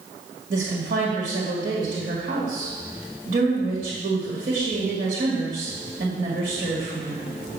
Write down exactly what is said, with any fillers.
This confined her several days to her house, during which Booth officiated as her nurse and never stirred from her.